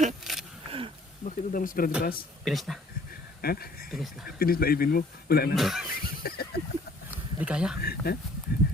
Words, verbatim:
Bakit udah mas beras-beras? Finish na. Hah? Finish na. Finish na ipin mo? Wala na. Di kaya. Hah?